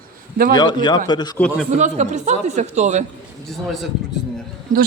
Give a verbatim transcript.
Давай, я, я перешкод не придумав. Будь ласка, представтеся, хто ви. Дізнавайся актор дізнання.